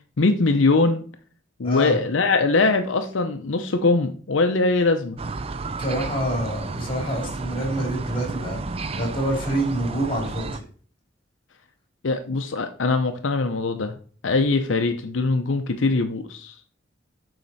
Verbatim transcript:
مية مليون اه ولاعب لاعب اصلا نص كم ولا ليه اي لازمه. بصراحة بصراحة أصلا ريال مدريد دلوقتي بقى يعتبر فريق نجوم على الفاضي. يا بص انا مقتنع بالموضوع ده، اي فريق تديله نجوم كتير يبوظ.